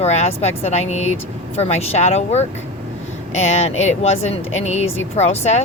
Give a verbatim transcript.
or aspects that I need for my shadow work. And it wasn't an easy process.